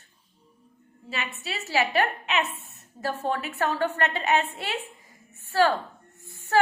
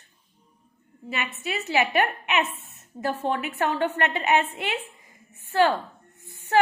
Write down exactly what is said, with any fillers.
Next is letter S. The phonic sound of letter S is S.